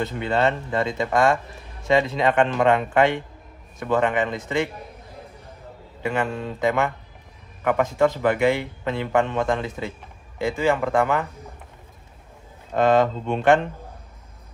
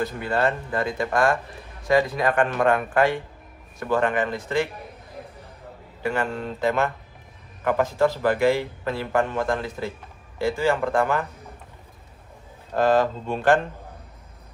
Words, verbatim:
sembilan dari tab A. Saya di sini akan merangkai sebuah rangkaian listrik dengan tema kapasitor sebagai penyimpan muatan listrik. Yaitu yang pertama, uh, hubungkan